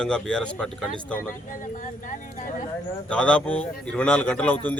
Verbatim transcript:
BRS party ఖండిస్తూ ఉన్నది. దాదాపు ఇరవై నాలుగు గంటలు అవుతుంది